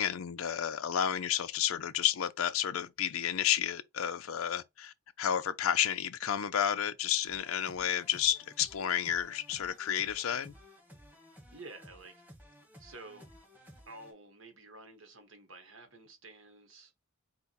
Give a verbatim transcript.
and uh, allowing yourself to sort of just let that sort of be the initiate of uh, however passionate you become about it, just in, in a way of just exploring your sort of creative side. Yeah, like, so I'll maybe run into something by happenstance,